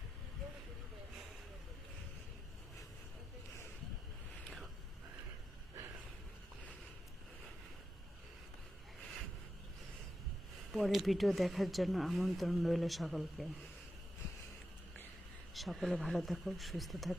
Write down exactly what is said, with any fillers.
পরের ভিডিও দেখার জন্য আমন্ত্রণ রইল সকলকে। সকলে ভালো থাকো, সুস্থ থাকো।